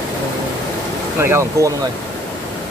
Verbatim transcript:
Cái này rau bằng cua mọi người.